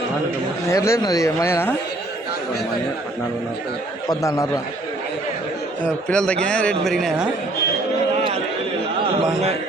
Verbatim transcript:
ఎట్లేదు మరి మనీనా పద్నాలుగున్నర పద్నాలుగున్నర పిల్లలు తగ్గినాయా రేటు పెరిగినాయా?